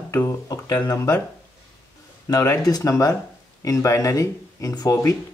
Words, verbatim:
to octal number. Now write this number in binary in four bit.